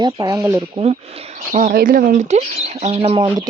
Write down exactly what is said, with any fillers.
பழங்கள் இருக்கும். இதில் வந்துட்டு நம்ம வந்துட்டு